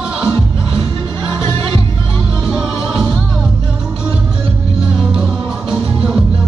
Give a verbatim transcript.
(no speech)